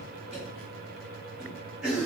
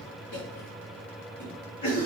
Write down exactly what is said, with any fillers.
(no speech)